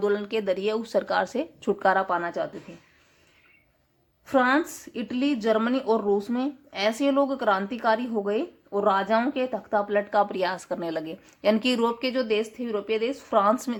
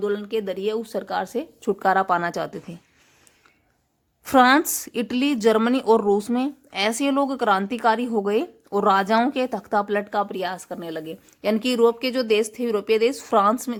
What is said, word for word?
आंदोलन के जरिए उस सरकार से छुटकारा पाना चाहते थे। फ्रांस, इटली, जर्मनी और रूस में ऐसे लोग क्रांतिकारी हो गए और राजाओं के तख्ता पलट का प्रयास करने लगे। यानी कि यूरोप के जो देश थे, यूरोपीय देश, फ्रांस में